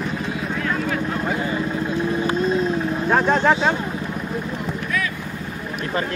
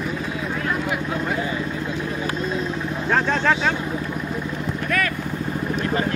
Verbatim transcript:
जा जा जा चल